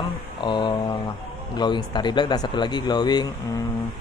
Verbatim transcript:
oh, glowing starry black, dan satu lagi glowing hmm,